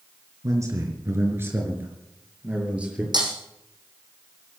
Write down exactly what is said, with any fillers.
Wednesday, November seventh. I rose fifth.